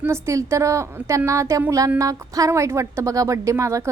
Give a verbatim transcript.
नसतील तर त्यांना त्या मुलांना फार वाईट वाटतं, बघा बड्डे माझा